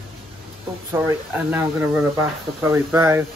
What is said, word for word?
Oh, sorry, and now I'm going to run her back to Chloe Bow.